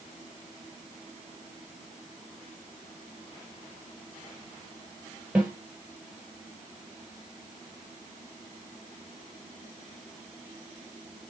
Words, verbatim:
(no speech)